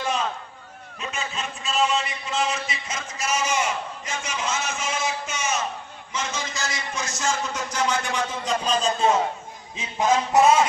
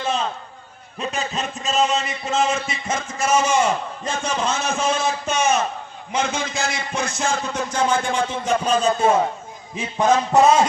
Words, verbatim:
कुठे खर्च करावा आणि कुणावरती खर्च करावा याचा भान असावं लागतं. मर्दुनक्याने पुरुषार्थ तुमच्या माध्यमातून जपला जातो. ही परंपरा